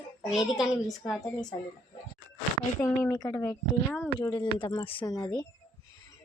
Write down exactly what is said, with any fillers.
వేదికని పిలుచుకున్న నీ చదువు అయితే మేము ఇక్కడ పెట్టినాం. చూడు ఎంత మస్తు ఉన్నది.